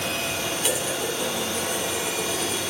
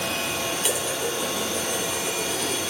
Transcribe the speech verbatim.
(no speech)